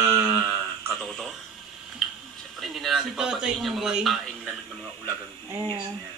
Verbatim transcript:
Uh, Katoto? Siyempre hindi na natin si papatiin yung mga taing lamig ng mga ulagang bigis niya.